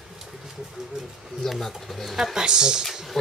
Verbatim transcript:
じゃあまあこれ。パパシ。